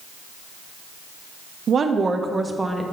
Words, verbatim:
One war correspondent